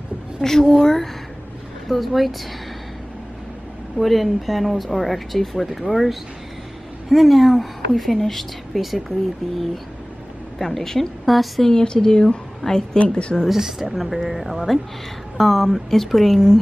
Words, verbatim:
drawer. Those white wooden panels are actually for the drawers. And then now we finished basically the foundation. Last thing you have to do, I think this is this is step number eleven, um, is putting